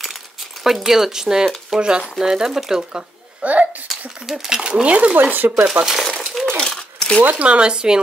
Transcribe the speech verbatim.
Подделочная ужасная, да, бутылка? Нет больше пепок? Нет. Вот мама свинка.